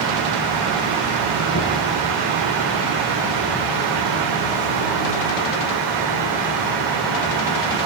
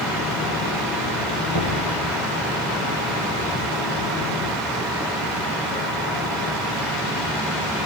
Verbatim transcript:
(no speech)